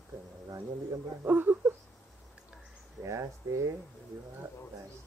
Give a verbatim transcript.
Kameranya liam bang. Ya, stay. Dua, tes.